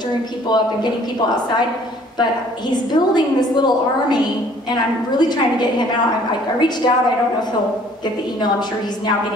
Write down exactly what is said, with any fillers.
stirring people up and getting people outside. But he's building this little army, and I'm really trying to get him out. I, I reached out. I don't know if he'll get the email. I'm sure he's now getting